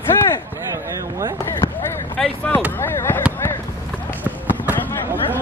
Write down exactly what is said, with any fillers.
Ten. And one. Hey, folks.